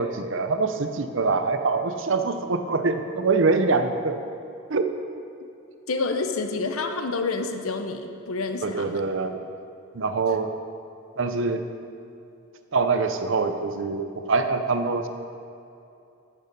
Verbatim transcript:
有几个？他说十几个啦，还好。我想说什么鬼？我以为一两个。结果是十几个，他他们都认识，只有你不认识他们。对对对。然后，但是到那个时候，就是我发现他们都